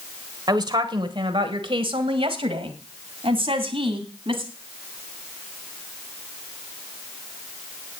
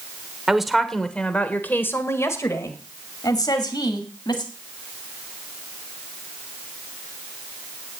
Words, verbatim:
I was talking with him about your case only yesterday, and says he, Miss...